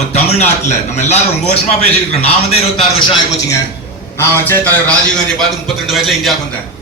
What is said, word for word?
தமிழ்நாட்டில் நம்ம எல்லாரும் ரொம்ப வருஷமா பேசிக்கிட்டு இருக்கோம். நான் வந்து இருபத்தாறு வருஷம் ஆகி போச்சுங்க. நான் வச்ச தலைவர் ராஜீவ் காந்தியை பார்த்து முப்பத்தி ரெண்டு வயசுல இந்தியாவுக்கு வந்தேன்.